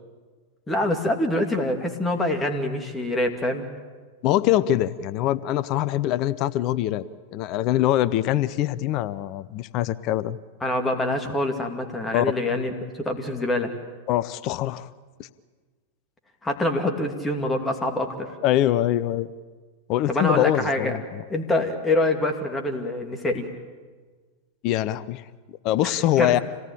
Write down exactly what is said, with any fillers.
لا بس ابيو دلوقتي بقى بحس ان هو بقى يغني مش يراب، فاهم؟ ما هو كده وكده يعني. هو انا بصراحه بحب الاغاني بتاعته اللي هو بيراب، يعني الاغاني اللي هو بيغني فيها دي ما بتجيش معايا سكه ابدا. انا ما بقبلهاش خالص عامه، الاغاني اه اللي بيغني صوت ابو يوسف زباله. اه صوته خرا. حتى لما بيحط اوتو تيون الموضوع بيبقى صعب اكتر. ايوه ايوه ايوه. هو طب الاتنين انا اقول لك مبوظ حاجه، اه. انت ايه رايك بقى في الراب النسائي؟ يا لهوي. آه، بص هو كان يعني